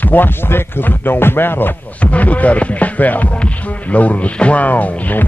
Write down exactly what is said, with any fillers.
Squash that cause it don't matter. Still gotta be fat. Low to the ground, no